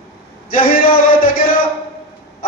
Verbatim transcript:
Jahira wa Takira